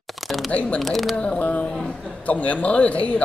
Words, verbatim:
Mình thấy mình thấy nó công nghệ mới, thấy